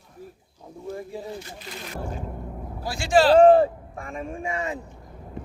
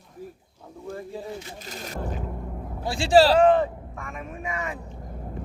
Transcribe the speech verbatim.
কইছিটা তানে মুই নাই